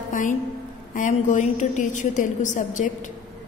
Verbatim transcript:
Fine. I am going to teach you Telugu subject.